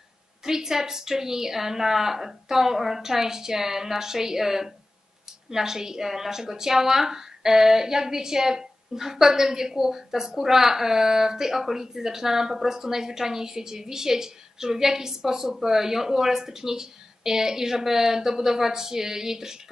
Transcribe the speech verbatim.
triceps, czyli na tą część naszej, naszej, naszego ciała. Jak wiecie, w pewnym wieku ta skóra w tej okolicy zaczyna nam po prostu najzwyczajniej w świecie wisieć, żeby w jakiś sposób ją uelastycznić i żeby dobudować jej troszeczkę